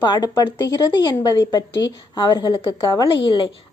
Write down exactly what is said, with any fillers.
பாடுபடுத்துகிறது என்பதை பற்றி அவர்களுக்கு கவலை இல்லை.